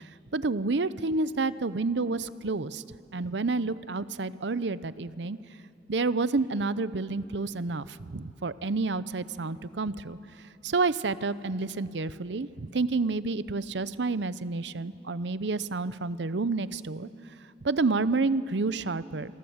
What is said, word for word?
But the weird thing is that the window was closed, and when I looked outside earlier that evening, there wasn't another building close enough for any outside sound to come through. So I sat up and listened carefully, thinking maybe it was just my imagination or maybe a sound from the room next door. But the murmuring grew sharper,